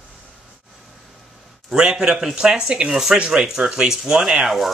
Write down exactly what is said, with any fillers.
Wrap it up in plastic and refrigerate for at least one hour.